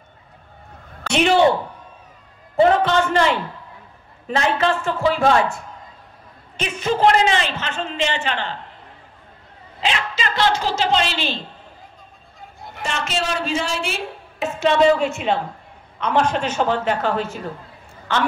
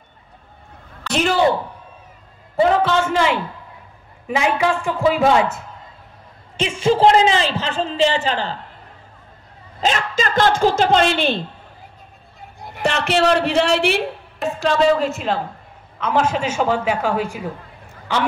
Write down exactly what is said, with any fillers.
Zero, কোনো কাজ নাই, নাই কাজ তো খইভাজ, কিচ্ছু করে নাই ভাষণ দেয়া ছাড়া, একটা কাজ করতে পারেনি। তাকে এবার বিদায় দিন। ক্লাবেও গেছিলাম, আমার সাথে সবার দেখা হয়েছিল।